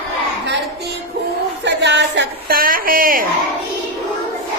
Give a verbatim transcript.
धरती खूब सजा सकता है।